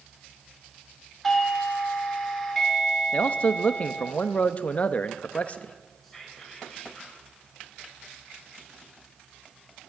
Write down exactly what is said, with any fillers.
They all stood looking from one road to another in perplexity.